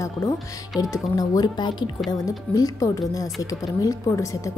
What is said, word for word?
கூட எடுத்துக்கோங்க. நான் ஒரு பேக்கெட் கூட வந்து மில்க் பவுடர் வந்து நான் சேர்க்க போகிறேன். மில்க் பவுடர் சேர்த்தா